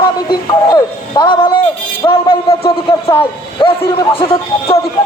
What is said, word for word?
meeting করে তারা বলে জলবায়ু ন্যায্য অধিকার চাই, এসি রুমে বসে অধিকার